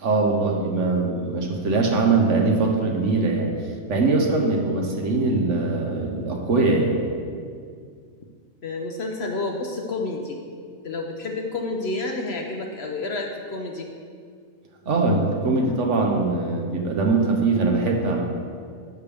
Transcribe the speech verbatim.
آه والله ما ما شُفتلهاش عمل بقى لي فترة كبيرة يعني، مع إني أصلًا من الممثلين ال الأقويا يعني. آآ مسلسل هو بُص كوميدي، لو بتحب الكوميدي يعني هيعجبك أوي، إيه رأيك في الكوميدي؟ آه الكوميدي طبعًا بيبقى دمّه خفيف، أنا باحب